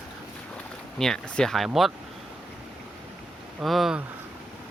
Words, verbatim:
เนี่ยเสียหายหมดเออ